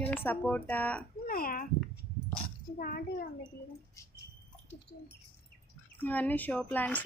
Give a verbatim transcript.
ఇది సపోటా ఉన్నాయా? ఇది ఆంటీ అన్నీ షో ప్లాంట్స్.